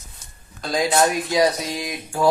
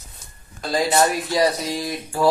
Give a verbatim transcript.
લઈને આવી ગયા છે ઢોર